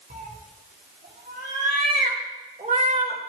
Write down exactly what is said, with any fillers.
(no speech)